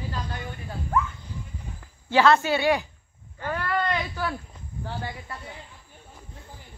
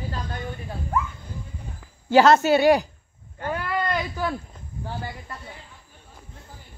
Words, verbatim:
यहाँ से रे ए इथून जा बॅगेत टाक